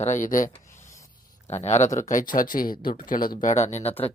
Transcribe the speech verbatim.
ಥರ ಇದೆ. ನಾನು ಯಾರ ಹತ್ರ ಕೈ ಚಾಚಿ ದುಡ್ಡು ಕೇಳೋದು ಬೇಡ, ನಿನ್ನ ಹತ್ರ